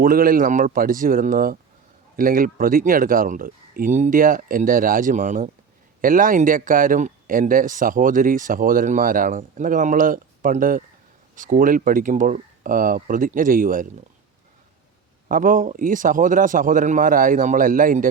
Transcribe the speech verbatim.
സ്കൂളുകളിൽ നമ്മൾ പഠിച്ചു വരുന്ന ഇല്ലെങ്കിൽ പ്രതിജ്ഞ എടുക്കാറുണ്ട്. ഇന്ത്യ എൻ്റെ രാജ്യമാണ്, എല്ലാ ഇന്ത്യക്കാരും എൻ്റെ സഹോദരി സഹോദരന്മാരാണ് എന്നൊക്കെ നമ്മൾ പണ്ട് സ്കൂളിൽ പഠിക്കുമ്പോൾ പ്രതിജ്ഞ ചെയ്യുമായിരുന്നു. അപ്പോൾ ഈ സഹോദര സഹോദരന്മാരായി നമ്മളെല്ലാ ഇന്ത്യ